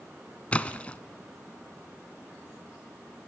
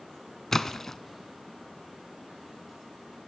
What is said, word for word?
(no speech)